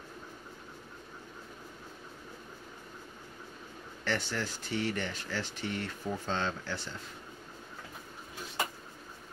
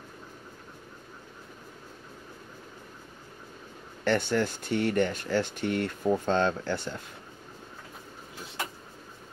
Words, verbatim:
S S T S T forty-five S F. Just